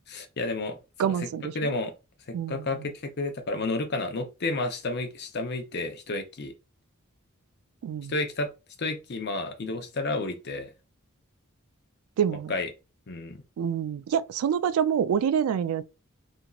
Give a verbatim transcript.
いやでも、そう、我慢せっかするんでしょ？くでも、せっかくうん。開けてくれたから、まあ乗るかな。乗って、まあ下向い、下向いて、一駅、うん。一駅た、一駅、まあ移動したら降りて、でも、もう一回、うん。うん。いや、その場じゃもう降りれないのよ。